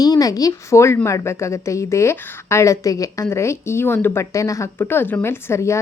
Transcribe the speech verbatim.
ಕ್ಲೀನಾಗಿ ಫೋಲ್ಡ್ ಮಾಡಬೇಕಾಗತ್ತೆ ಇದೇ ಅಳತೆಗೆ. ಅಂದರೆ ಈ ಒಂದು ಬಟ್ಟೆನ ಹಾಕ್ಬಿಟ್ಟು ಅದ್ರ ಮೇಲೆ ಸರಿಯಾದ